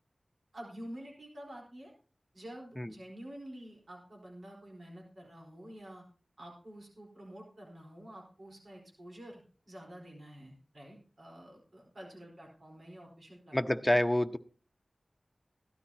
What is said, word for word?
अब ह्यूमिलिटी कब आती है? जब हुँ, जेन्युइनली आपका बंदा कोई मेहनत कर रहा हो या आपको उसको प्रमोट करना हो, आपको उसका एक्सपोज़र ज़्यादा देना है, राइट? अ, क कल्चरल प्लेटफ़ॉर्म में या ऑफ़िशियल मतलब प्लेटफ़ॉर्म चाहे में। वो तो